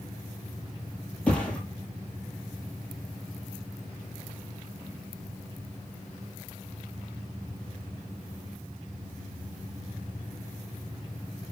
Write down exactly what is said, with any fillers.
(no speech)